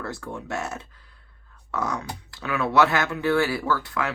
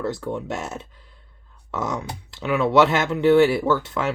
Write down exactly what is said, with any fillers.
is going bad. Um, I don't know what happened to it. It worked fine